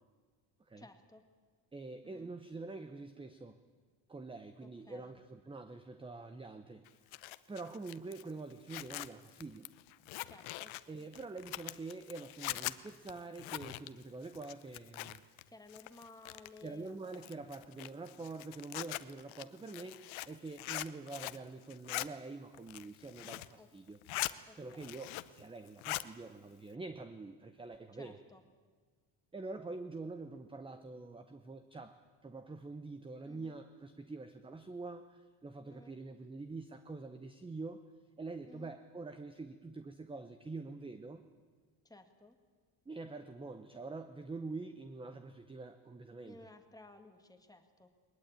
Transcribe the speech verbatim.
ok? Certo. E, e non Mh-mh. ci uscivo neanche così spesso con lei, quindi ero Okay. anche fortunato rispetto agli altri. Però comunque quelle volte che ci vedevo mi dava fastidio. Certo. E, però lei diceva che era finita di scherzare, che tutte queste cose qua, che, Che era che era normale. normale, che era parte del loro rapporto, che non voleva chiudere il rapporto per me e che non doveva arrabbiarmi con lei, ma con lui, se mi dava O fastidio. Solo che io, okay. se a lei mi dà fastidio, non vado a dire niente a lui, perché a lei va bene. Certo. E allora poi un giorno abbiamo proprio parlato, approfo- cioè proprio approfondito la mia Mh-mh. prospettiva rispetto alla sua, le ho fatto Mh-mh. capire i miei punti di vista, cosa vedessi io, e lei ha detto, Mh-mh. beh, ora che mi spieghi tutte queste cose che io non vedo, Certo. mi hai aperto un mondo, cioè ora vedo lui in un'altra prospettiva In completamente. un'altra luce, certo.